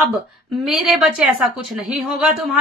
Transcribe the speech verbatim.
अब मेरे बच्चे ऐसा कुछ नहीं होगा तुम्हारे